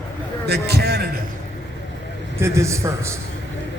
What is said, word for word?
that Canada did this first.